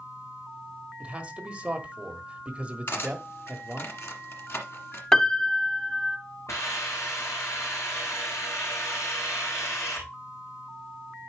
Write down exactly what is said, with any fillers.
It has to be sought for because of its depth at one.